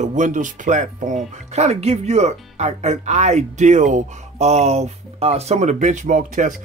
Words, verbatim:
the Windows platform, kind of give you a, a, an idea of uh, some of the benchmark tests